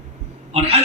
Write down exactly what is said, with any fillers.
On how